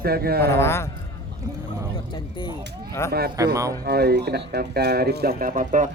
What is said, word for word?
Para Pak. Cantik. Hah? Kan mau. Oh, kena kamera di dong kapal